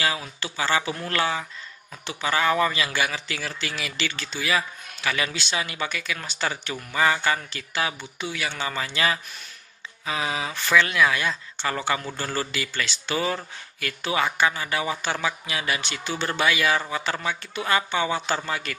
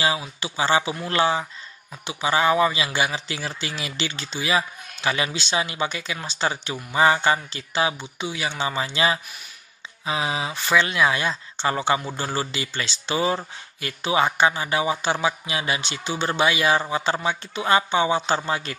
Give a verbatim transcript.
untuk para pemula, untuk para awam yang nggak ngerti-ngerti ngedit gitu ya, kalian bisa nih pakai KineMaster. Cuma kan kita butuh yang namanya uh, filenya ya. Kalau kamu download di Play Store itu akan ada watermarknya, dan situ berbayar. Watermark itu apa? Watermark itu